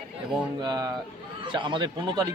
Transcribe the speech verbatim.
এবং আমাদের পনেরো তারিখ